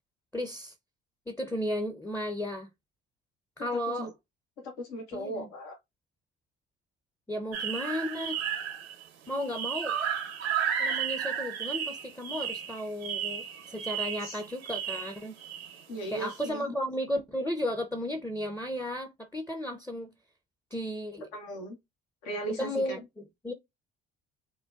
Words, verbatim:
Please, itu dunia maya. Kalau takut sama cowok, Kak. Ya mau gimana? Mau nggak mau, namanya suatu hubungan pasti kamu harus tahu secara nyata juga kan. Ya, kayak iya aku sih. sama suamiku dulu juga ketemunya dunia maya, tapi kan langsung di ketemu realisasikan.